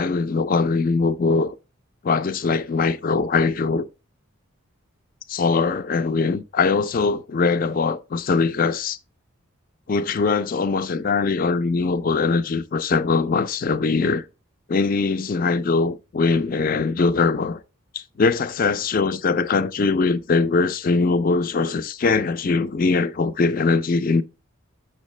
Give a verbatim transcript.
with local renewable projects like micro hydro, solar, and wind. I also read about Costa Rica's, which runs almost entirely on renewable energy for several months every year, mainly using hydro, wind, and geothermal. Their success shows that a country with diverse renewable resources can achieve near complete energy